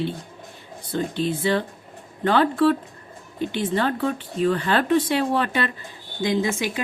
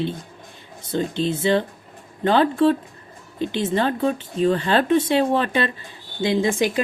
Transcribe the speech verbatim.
So it is uh, not good. It is not good. You have to save water. Then the second